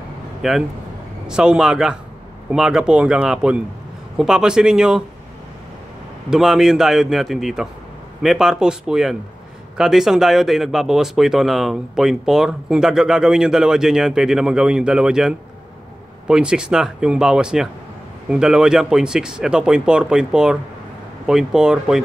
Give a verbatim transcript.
Yan. Sa umaga. Umaga po hanggang hapon. Kung papansinin nyo, dumami yung diode natin dito. May purpose po yan. Kada isang diode ay nagbabawas po ito ng zero point four. Kung gagawin yung dalawa dyan yan, pwede naman gawin yung dalawa dyan. zero point six na yung bawas niya. Kung dalawa dyan, zero point six. Ito zero point four, zero point four, zero point four, zero point four.